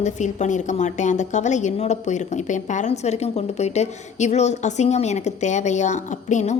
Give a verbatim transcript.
வந்து ஃபீல் பண்ணியிருக்க மாட்டேன், அந்த கவலை என்னோட போயிருக்கும். இப்போ என் பேரண்ட்ஸ் வரைக்கும் கொண்டு போயிட்டு இவ்வளோ அசிங்கம் எனக்கு தேவையா அப்படின்னு